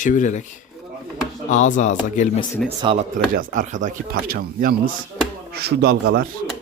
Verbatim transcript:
çevirerek ağız ağza gelmesini sağlattıracağız arkadaki parçanın. Yalnız şu dalgalar